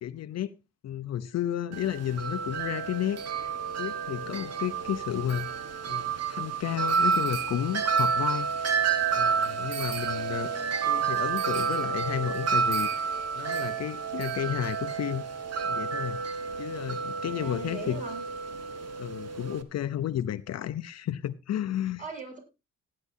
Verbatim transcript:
kiểu như, nét, ừm, hồi xưa, ý là nhìn nó cũng ra cái nét nét thì có một cái cái sự mà, ừm, thanh cao, nói chung là cũng hợp vai. Ừm, nhưng mà mình, ờ, Phương thì ấn tượng với lại Hai Mẫn tại vì nó là cái, a, cây hài của phim, vậy thôi à, chứ, ơ, cái nhân vật Ồ, khác vậy thì, hả? ừ, cũng ô kê, hông có gì bàn cãi. Ơ, vậy mà t